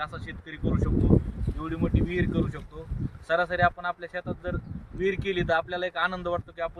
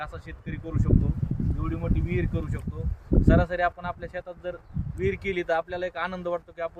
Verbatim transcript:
असा शेतकरी करू शकतो, एवढी मोठी विहीर करू शकतो. सरासरी आपण आपल्या शेतात जर विहीर केली तर आपल्याला एक आनंद वाटतो की आपण